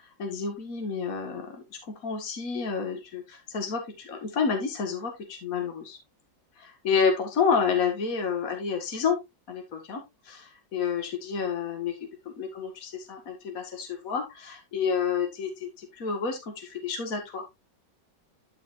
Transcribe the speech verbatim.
Elle disait: «Oui, mais heu, je comprends aussi, heu, tu ça se voit que tu» une fois, elle m'a dit: «Ça se voit que tu es malheureuse» et pourtant, heu, elle avait, heu, allez, heu, six ans à l'époque, hein et heu, je lui ai dit: «Heu, mais mais comment tu sais ça?» Elle me fait: «Bah, ça se voit et heu, tu es tu es tu es plus heureuse quand tu fais des choses à toi».